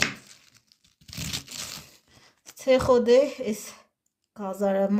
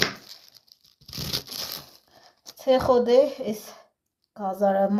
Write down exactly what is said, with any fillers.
T X D ist Gazara